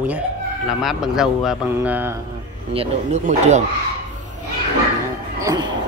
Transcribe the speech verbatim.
nhé, làm mát bằng dầu và bằng uh, nhiệt độ nước môi trường.